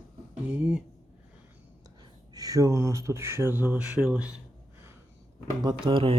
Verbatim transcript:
І що у нас тут ще залишилось? Батарея.